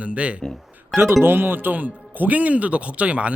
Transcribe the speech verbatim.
근데 음. 그래도 너무 좀 고객님들도 걱정이 많으